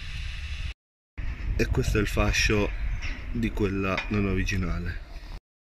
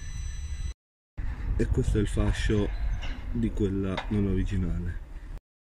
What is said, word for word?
E questo è il fascio di quella non originale.